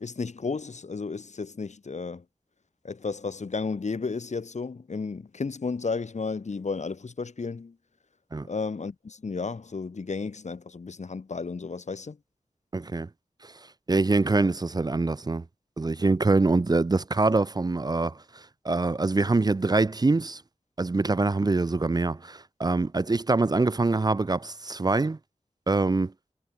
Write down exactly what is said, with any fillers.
Ist nicht groß, ist, also ist jetzt nicht äh, etwas, was so gang und gäbe ist jetzt so. Im Kindsmund, sage ich mal, die wollen alle Fußball spielen. Ja, Ähm, ansonsten, ja, so die gängigsten einfach so ein bisschen Handball und sowas, weißt du? okay. Ja, hier in Köln ist das halt anders, ne? Also hier in Köln und äh, das Kader vom, äh, äh, also wir haben hier drei Teams, also mittlerweile haben wir ja sogar mehr. Ähm, als ich damals angefangen habe, gab es zwei. Ähm,